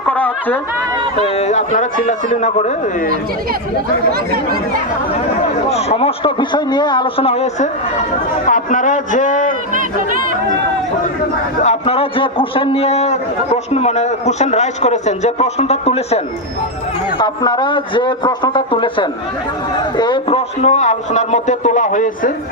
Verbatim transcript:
করা হচ্ছে, আপনারা চিল্লাচিল্লি না করে। সমস্ত বিষয় নিয়ে আলোচনা হয়েছে। আপনারা যে আপনারা যে কোশ্চেন নিয়ে প্রশ্ন মানে কোশ্চেন রাইজ করেছেন, যে প্রশ্নটা তুলেছেন, আপনারা যে প্রশ্নটা তুলেছেন এই প্রশ্ন আলোচনার মধ্যে তোলা হয়েছে।